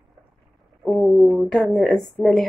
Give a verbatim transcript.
ودرنا أزنا لها